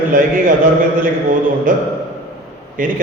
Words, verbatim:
ലൈംഗിക അധാർമ്മികതയിലേക്ക് പോകുന്നതുകൊണ്ട് എനിക്ക്